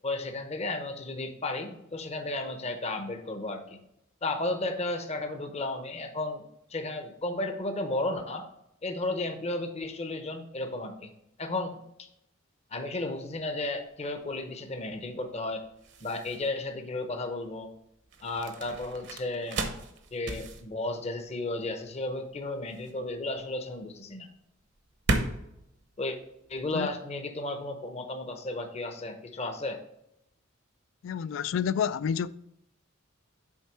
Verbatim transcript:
পরে সেখান থেকে আমি হচ্ছে যদি পারি, তো সেখান থেকে আমি হচ্ছে একটা আপডেট করবো আর কি। তো আপাতত একটা স্টার্টআপে ঢুকলাম আমি এখন। সেখানে কোম্পানিটা খুব একটা বড় না, এই ধরো যে এমপ্লয় হবে তিরিশ চল্লিশ জন এরকম আর কি। এখন আমি আসলে বুঝতেছি না যে কিভাবে কলিগদের সাথে মেনটেন করতে হয়, বা এইচআর এর সাথে কিভাবে কথা বলবো। আর তারপর হচ্ছে যে বস যে আছে, সিইও যে আছে, সেভাবে কিভাবে মেনটেন করবো, এগুলো আসলে হচ্ছে আমি বুঝতেছি না। তো এ- এগুলা আসলে নিয়ে কি তোমার কোনো মতামত আছে বা কি আছে, কিছু আছে? হ্যাঁ বন্ধু, আসলে দেখো আমি যখন